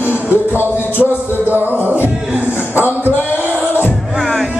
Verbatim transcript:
because he trusted God. I'm glad